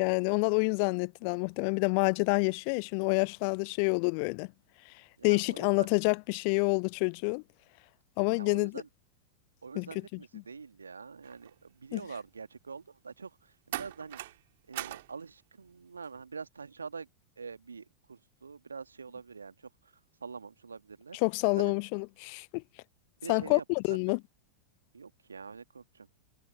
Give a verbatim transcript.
Yani onlar oyun zannettiler muhtemelen. Bir de macera yaşıyor ya şimdi o yaşlarda şey olur böyle. Değişik anlatacak bir şeyi oldu çocuğun. Ama Ya gene de oyun oyun ürkütücü. zannetmesi değil ya. Yani biliyorlar gerçek olduğunu da çok biraz da hani e, alışkınlar. Hani biraz taşrada e, bir kurstu. Biraz şey olabilir yani çok sallamamış olabilirler. Çok Zaten sallamamış onu. bir de Sen şey korkmadın yapmışlar. mı? Yok ya ne korkacağım.